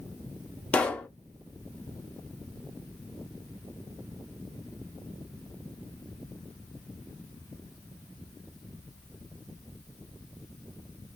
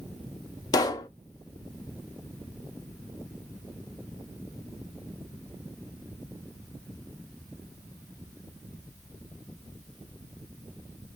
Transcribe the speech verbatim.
(no speech)